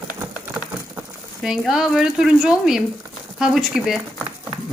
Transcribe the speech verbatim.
Renk, aa böyle turuncu olmayayım. Havuç gibi.